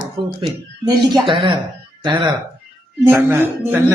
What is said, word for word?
നെല്ലിക്ക